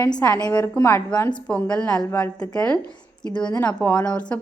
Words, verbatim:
Friends, அனைவருக்கும் advance Pongal நல்வாழ்த்துக்கள். இது வந்து நான் போன வருஷம்